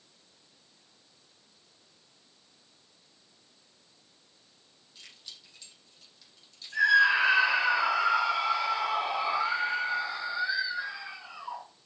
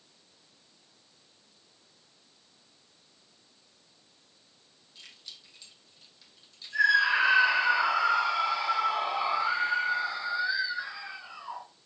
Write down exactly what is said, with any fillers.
(no speech)